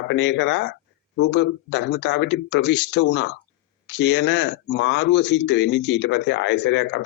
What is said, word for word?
අපනේ කරා රූප ධර්මතාවට ප්‍රවිෂ්ඨ වුණා කියන මාරුව සිද්ධ වෙන්නේ ඊට පස්සේ ආයසරයක්